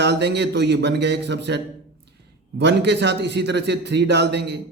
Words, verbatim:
डाल देंगे तो ये बन गया एक सबसेट। वन के साथ इसी तरह से थ्री डाल देंगे।